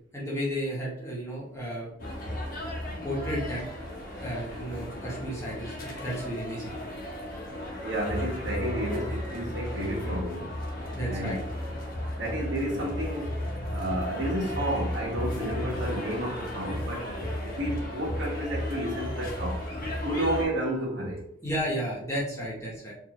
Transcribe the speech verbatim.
and the way they had uh, you know uh, portrayed that uh, you know the Kashmir side is that's really amazing. Yeah, that is very beautiful. It is very beautiful. That's right. That is there is something. Uh, there is a song. I don't remember the name of the song, but we both countries actually listen to that song. Phoolon mein rang bhare. Yeah, yeah, that's right, that's right.